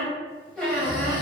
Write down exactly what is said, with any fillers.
(no speech)